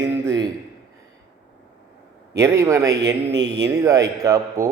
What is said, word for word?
இறைவனை எண்ணி இனிதாய் காப்போம்.